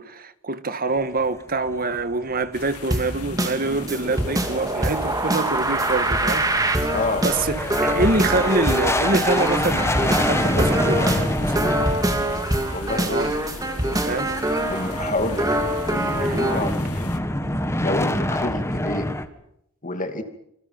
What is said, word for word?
كنت حرام بقى وبتاع و- وما بدايته ما يرضي ما يرضي الله بدايته برضه نهايته كلها ترضيك برضه فاهم. اه بس ايه اللي يخلي ال- ايه اللي يخلي الواحد والله فاهم. هقول لك لو انت بتشوف في ايه ولقيت